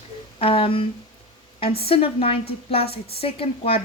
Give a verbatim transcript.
Um, and Sin of ninety plus, its second quadrant.